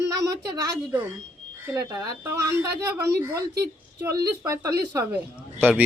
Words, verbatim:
নাম হচ্ছে রাজডোম ছেলেটার, আর তাও আন্দাজে আমি বলছি চল্লিশ পঁয়তাল্লিশ হবে।